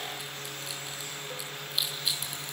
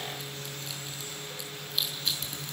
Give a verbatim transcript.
(no speech)